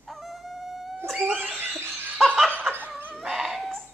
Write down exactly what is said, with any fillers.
Max.